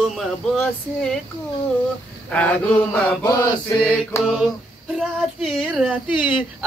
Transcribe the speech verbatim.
बसेको आगोमा बसेको राति राति